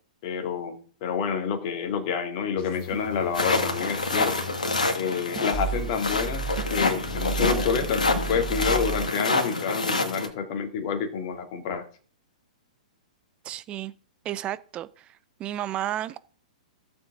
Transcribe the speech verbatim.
pero, pero bueno, es lo que, es lo que hay, ¿no? Y lo que mencionas de la lavadora también es cierto. Eh, las hacen tan buenas que no son obsoletas, puedes tenerlo durante años y te van a funcionar exactamente igual que como las compraste. Sí, exacto. Mi mamá